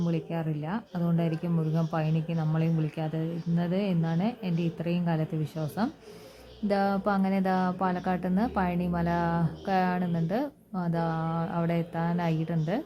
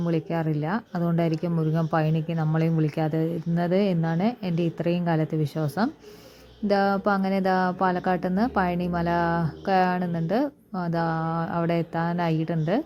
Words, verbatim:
വിളിക്കാറില്ല. അതുകൊണ്ടായിരിക്കും മുരുകൻ പഴനിക്ക് നമ്മളെയും വിളിക്കാതെ ഇരുന്നത് എന്നാണ് എൻ്റെ ഇത്രയും കാലത്തെ വിശ്വാസം. ഇതാ അപ്പോൾ അങ്ങനെ ഇതാ പാലക്കാട്ടിൽ നിന്ന് പഴനി മല കാണുന്നുണ്ട്. അതാ അവിടെ എത്താനായിട്ടുണ്ട്.